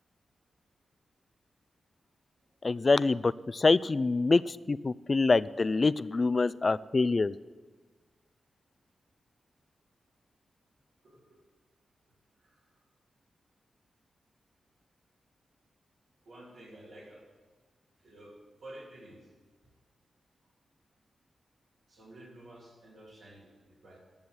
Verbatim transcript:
Exactly, but society makes people feel like the late bloomers are failures.